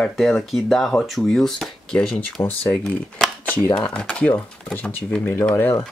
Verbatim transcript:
cartela aqui da Hot Wheels, que a gente consegue tirar aqui, ó, pra gente ver melhor ela.